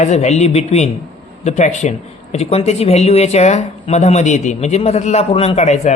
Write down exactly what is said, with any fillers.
as a value between the fraction, म्हणजे कोणत्याची value याच्या मधामध्ये येते, म्हणजे मधातला पूर्णांक काढायचा